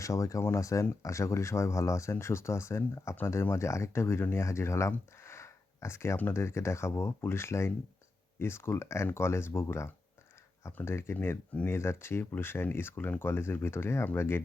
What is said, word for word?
সবাই কেমন আছেন? আশা করি সবাই ভালো আছেন, সুস্থ আছেন। আপনাদের মাঝে আরেকটা ভিডিও নিয়ে হাজির হলাম। আজকে আপনাদেরকে দেখাবো police line school and college Bogura. আপনাদেরকে নিয়ে নিয়ে যাচ্ছি পুলিশ লাইন স্কুল অ্যান্ড কলেজের ভিতরে। আমরা গেট